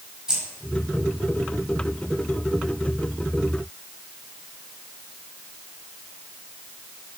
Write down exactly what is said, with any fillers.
(no speech)